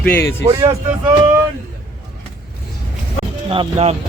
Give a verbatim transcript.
পেয়ে গেছিস। নাম নাম